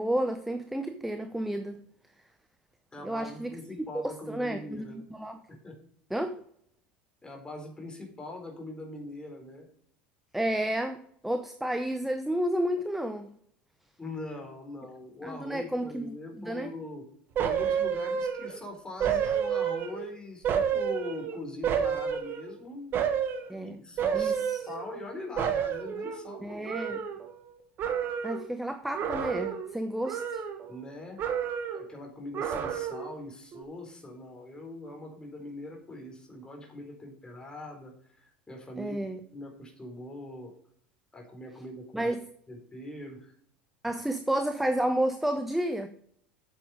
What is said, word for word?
cebola sempre tem que ter na comida. É a Eu acho base que fica sem principal da gosto, comida né? Quando a mineira, gente né? coloca. Hã? É a base principal da comida mineira, né? É, outros países eles não usam muito, não. Não, não. O Sabe, né? arroz, Como por que muda, né? exemplo, tem muitos lugares que só fazem o arroz, tipo, cozido na água mesmo, e É, só isso. sal e olha lá, às vezes nem sal É. coloca, Aí fica aquela papa, né? Sem gosto. né? Aquela comida sem sal, insossa, não. Eu amo a comida mineira por isso. Eu gosto de comida temperada. Minha família É. me acostumou a comer a comida com bastante Mas tempero. a sua esposa faz almoço todo dia?